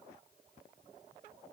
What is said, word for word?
(no speech)